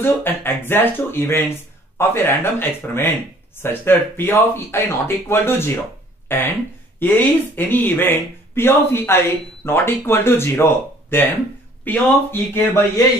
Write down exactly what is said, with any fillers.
and exhaustive events of a random experiment such that P of Ei not equal to zero and A is any event P of Ei not equal to zero, then P of Ek by A